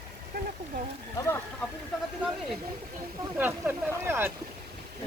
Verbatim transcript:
Aba, apo yung sangatin namin eh. Saan na yan?